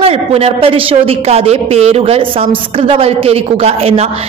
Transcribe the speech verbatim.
പുനർപരിശോധിക്കാതെ പേരുകൾ സംസ്കൃതവൽക്കരിക്കുക എന്ന